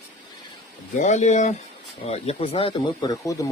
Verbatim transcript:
Далі, як ви знаєте, ми переходимо